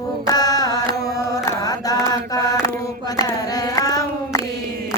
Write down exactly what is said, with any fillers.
पुकारो राधा का रूप धर आऊंगी।